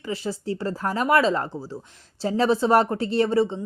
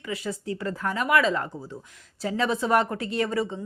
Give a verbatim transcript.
ಪ್ರಶಸ್ತಿ ಪ್ರದಾನ ಮಾಡಲಾಗುವುದು. ಚನ್ನಬಸವ ಕೊಟ್ಟಿಗೆಯವರು